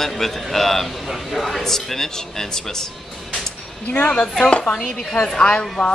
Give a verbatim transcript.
With um, spinach and Swiss. You know, that's so funny because I love